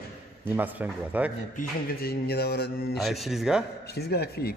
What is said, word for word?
Nie ma sprzęgła, tak? Nie, pięćdziesiąt więcej nie dało rady. Nie. Ale ślizga? Ślizga jak fig.